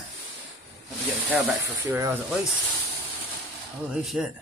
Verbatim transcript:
I'm getting the power back for a few hours at least. Holy shit.